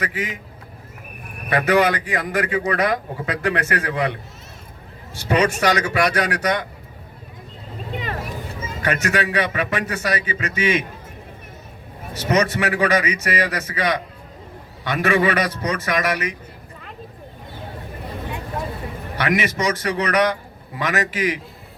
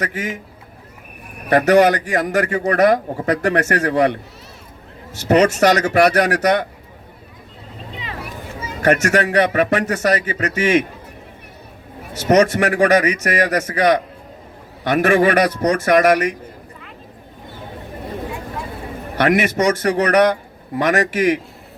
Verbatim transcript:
పెద్దవాళ్ళకి అందరికీ కూడా ఒక పెద్ద మెసేజ్ ఇవ్వాలి. స్పోర్ట్స్ తాలూకు ప్రాధాన్యత ఖచ్చితంగా ప్రపంచ స్థాయికి ప్రతి స్పోర్ట్స్ మెన్ కూడా రీచ్ అయ్యే దశగా అందరూ కూడా స్పోర్ట్స్ ఆడాలి. అన్ని స్పోర్ట్స్ కూడా మనకి